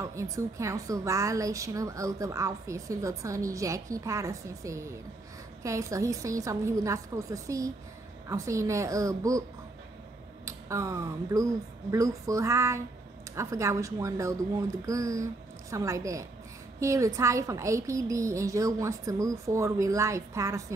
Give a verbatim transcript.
into counsel violation of oath of office, his attorney Jackie Patterson said. Okay, so he's seen something he was not supposed to see. I'm seeing that uh book, um, Blue Bluefoot High. I forgot which one though, the one with the gun, something like that. He retired from A P D and just wants to move forward with life, Patterson